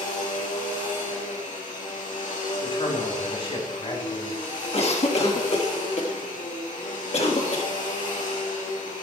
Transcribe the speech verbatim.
terminals of the ship gradually